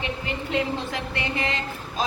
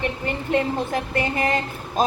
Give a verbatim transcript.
के twin flame हो सकते हैं और